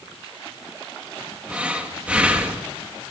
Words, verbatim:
(no speech)